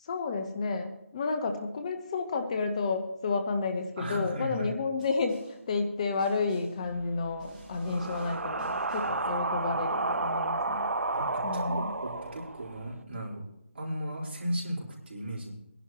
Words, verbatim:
そうですね。ま、なんか特別そうかって言われると、ちょっとわかんないですけあ、ど、ま、でも日はいはい。本人って言って悪い感じの、あ、印象はないと思います。結構喜ばれると思いますね。あ、なんかトルうん。コって結構ななんやろ、あんま先進国っていうイメージ